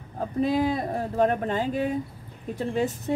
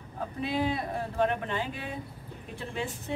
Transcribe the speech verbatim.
अपने द्वारा बनाए गए किचन वेस्ट से